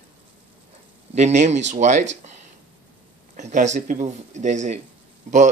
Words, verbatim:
The name is white. You can see people, there's a, but